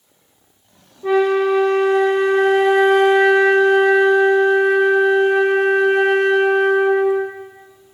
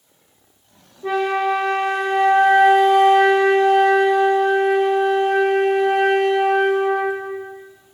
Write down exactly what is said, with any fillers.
(no speech)